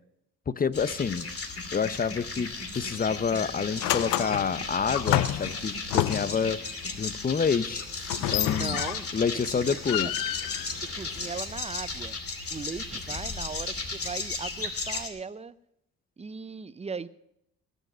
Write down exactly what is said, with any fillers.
Porque, assim, eu achava que precisava, além de colocar água, achava que cozinhava junto com leite. Então, não, o leite é só depois. Você cozinha ela na água. O leite vai na hora que você vai adoçar ela e, e aí